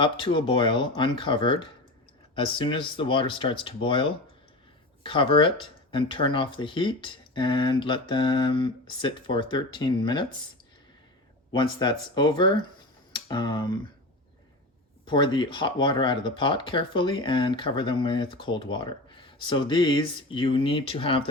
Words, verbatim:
up to a boil uncovered. As soon as the water starts to boil, cover it and turn off the heat and let them sit for thirteen minutes. Once that's over, um, pour the hot water out of the pot carefully and cover them with cold water. So these, you need to have them